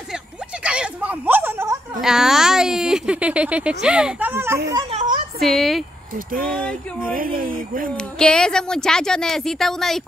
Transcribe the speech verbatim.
¡Puchica, es famoso nosotros! ¡Ay! ¡Sí, le metamos la cara a nosotros! Sí. Usted, Ay, qué bonito. Que ese muchacho necesita una disculpa.